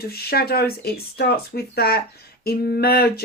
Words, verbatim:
of shadows. It starts with that emergence